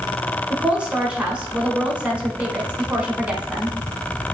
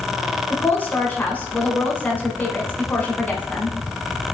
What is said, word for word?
The cold storage house, where the world sends her favorites before she forgets them.